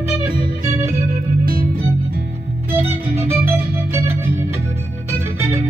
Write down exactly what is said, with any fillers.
(no speech)